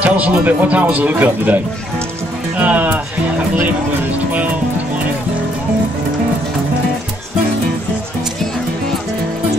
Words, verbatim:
Tell us a little bit, what time was the hookup today? Uh, I believe it was twelve twenty.